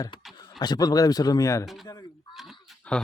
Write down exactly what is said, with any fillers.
अशा पण बघायला विसरलो मी यार.